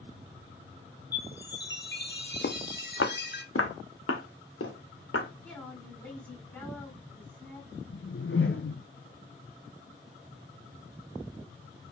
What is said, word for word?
Get on, you lazy fellow, he said.